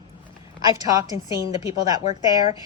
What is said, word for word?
I've talked and seen the people that work there,